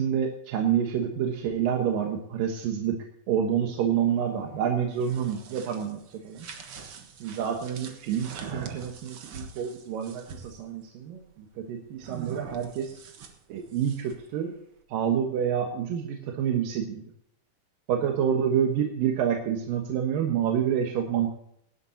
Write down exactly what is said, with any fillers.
içinde kendi yaşadıkları şeyler de var. Bu parasızlık. Orada onu savunanlar da var. Vermek zorunda mı? Yaparamazsa falan. Zaten hani film çekim aşamasındaki ilk o yuvarlak masa sahnesinde dikkat ettiysen böyle herkes e, iyi kötü, pahalı veya ucuz bir takım elbise giyiyor. Fakat orada böyle bir, bir karakter ismini hatırlamıyorum. Mavi bir eşofman